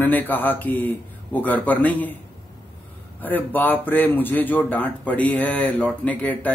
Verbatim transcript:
उन्होंने कहा कि वो घर पर नहीं है। अरे बाप रे, मुझे जो डांट पड़ी है लौटने के टाइम